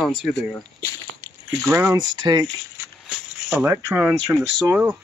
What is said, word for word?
Here they are. The grounds take electrons from the soil